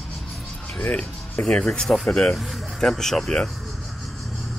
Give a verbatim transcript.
Okay. Making a quick stop at a tamper shop here.